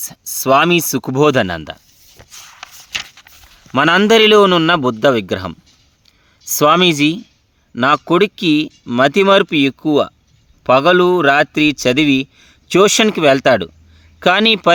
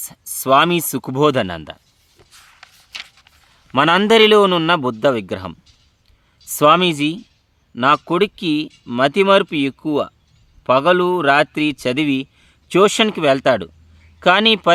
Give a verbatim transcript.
స్వామి సుఖబోధానంద. మనందరిలోనున్న బుద్ధ విగ్రహం. స్వామీజీ, నా కొడుక్కి మతిమరుపు ఎక్కువ. పగలు రాత్రి చదివి ట్యూషన్కి వెళ్తాడు, కానీ